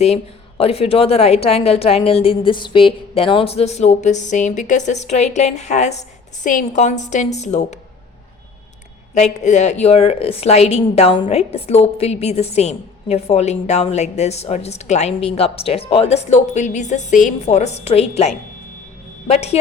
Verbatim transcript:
same. Or if you draw the right angle triangle in this way, then also the slope is same, because the straight line has the same constant slope. Like uh, you're sliding down, right? The slope will be the same. You're falling down like this or just climbing upstairs. All the slope will be the same for a straight line. But here